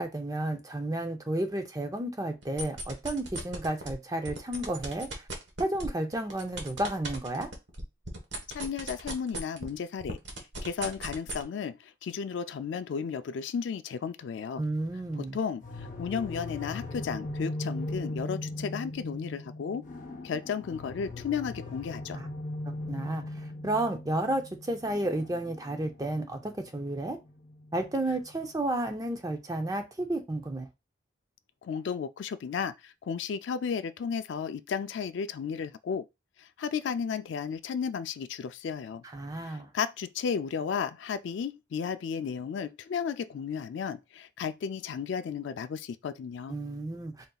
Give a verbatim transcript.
되면 전면 도입을 재검토할 때 어떤 기준과 절차를 참고해? 최종 결정권은 누가 갖는 거야? 참여자 설문이나 문제 사례, 개선 가능성을 기준으로 전면 도입 여부를 신중히 재검토해요. 음, 보통 운영위원회나 학교장, 교육청 등 여러 주체가 함께 논의를 하고 결정 근거를 투명하게 공개하죠. 아, 그렇구나. 그럼 여러 주체 사이 의견이 다를 땐 어떻게 조율해? 갈등을 최소화하는 절차나 팁이 궁금해. 공동 워크숍이나 공식 협의회를 통해서 입장 차이를 정리를 하고 합의 가능한 대안을 찾는 방식이 주로 쓰여요. 아, 각 주체의 우려와 합의, 미합의의 내용을 투명하게 공유하면 갈등이 장기화되는 걸 막을 수 있거든요. 음.